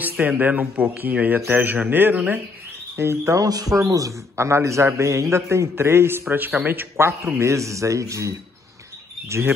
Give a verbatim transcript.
estendendo um pouquinho aí até janeiro, né? Então, se formos analisar bem, ainda tem três, praticamente quatro meses aí de, de